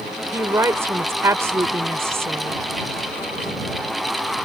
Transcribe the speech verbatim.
He writes when it's absolutely necessary.